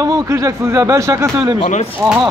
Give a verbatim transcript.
Camımı kıracaksınız ya, ben şaka söylemiştim. Aha.